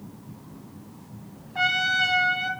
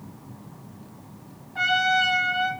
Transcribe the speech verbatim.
(no speech)